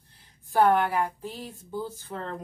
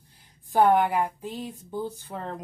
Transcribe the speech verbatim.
So I got these boots for